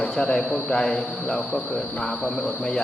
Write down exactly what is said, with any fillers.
ชาติใดพบใดเราก็เกิดมาก็ไม่อดไม่อยาก